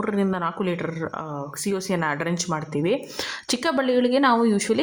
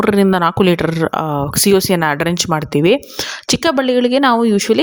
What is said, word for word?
ಮೂರರಿಂದ ನಾಲ್ಕು litre C O ಸಿಯನ್ನು drench ಮಾಡ್ತೀವಿ. ಚಿಕ್ಕ ಬಳ್ಳಿಗಳಿಗೆ ನಾವು ಯೂಶ್ವಲಿ